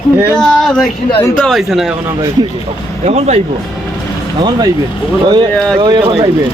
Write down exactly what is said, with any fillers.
কোনটা পাইছে না এখন আমরা এখন পাইব এখন পাইবে এখন পাইবে